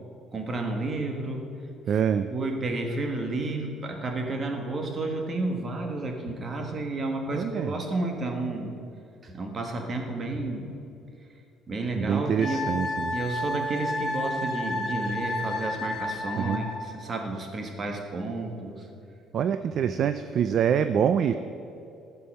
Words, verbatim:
comprando um livro, É. fui, peguei firme o livro, acabei pegando gosto. Hoje eu tenho vários aqui em casa e é uma coisa que eu Olha, gosto muito. É um, é um passatempo bem, bem bem legal e, interessante, né? e eu sou daqueles que gosta de, de ler, fazer as Aham. marcações, sabe, dos principais pontos. Olha que interessante, frisar é bom e